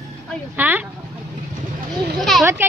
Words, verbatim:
Ha? What